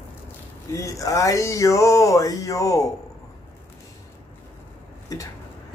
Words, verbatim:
అయ్యో అయ్యో ఇట్